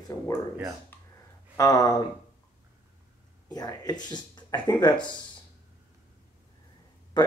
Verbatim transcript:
and words. Yeah. Um, yeah, it's just, I think that's,